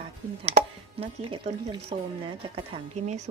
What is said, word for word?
ขึ้นค่ะเมื่อกี้จากต้นที่โทรมๆนะจากกระถางที่ไม่สวย